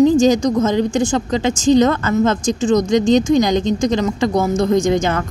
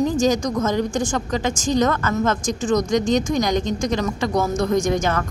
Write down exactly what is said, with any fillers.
যেহেতু ঘরের ভিতরে সবকটা ছিল আমি ভাবছি একটু রোদ্রে দিয়ে থুই, নাহলে কিন্তু কিরকম একটা গন্ধ হয়ে যাবে জামা